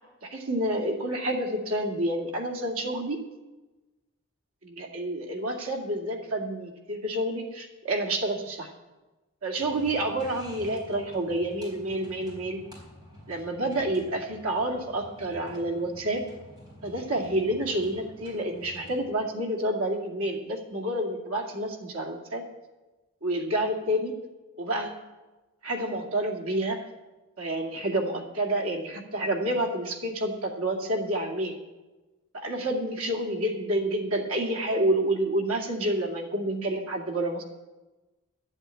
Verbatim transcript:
باحس إن كل حاجة في trend يعني أنا مثلًا شغلي ال ال الواتساب بالذات فادني كتير في شغلي، أنا باشتغل في الشحن، فشغلي عبارة عن ميلات رايحة وجاية، mail، mail، mail، mail لمّا بدأ يبقى في تعارف أكتر على الواتساب، فده سهِّل لنا شغلنا كتير، لإن مش محتاجة تبعتي mail ويترد عليكِ بmail بس مجرد إنِّك تبعتي message على الواتساب ويرجع لِك تاني، وبقى حاجة مُعترف بيها، فيعني حاجة مؤكدة، يعني حتى إحنا بنبعت الscreenshot بتاعة الواتساب دي على الmail، فأنا فادني في شغلي جدًا، جدًا، أي حا وال وال والmessenger لمّا نكون بنكلم حد برّه مصر.